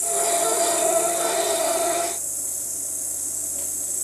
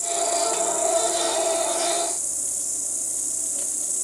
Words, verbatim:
(no speech)